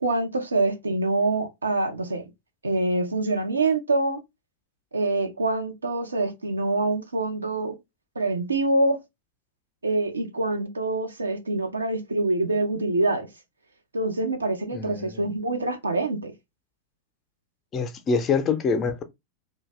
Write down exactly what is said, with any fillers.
cuánto se destinó a, no sé, eh, funcionamiento, eh, cuánto se destinó a un fondo preventivo eh, y cuánto se destinó para distribuir de utilidades. Entonces me parece que el proceso es muy transparente. Y es, y es cierto que, bueno,